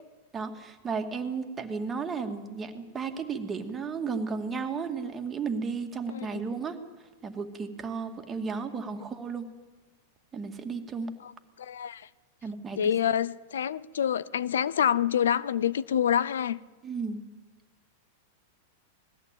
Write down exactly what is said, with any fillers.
Đó, và em tại vì nó là dạng ba cái địa điểm nó gần gần nhau á, nên là em nghĩ mình đi trong một ngày luôn á, là vừa Kỳ Co, vừa Eo Gió, vừa Hòn Khô luôn, là mình sẽ đi chung Ok. là một ngày từ Vậy ờ, sáng trưa ăn sáng xong trưa đó mình đi cái tour đó ha. ừ.